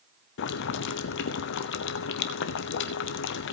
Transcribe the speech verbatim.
(no speech)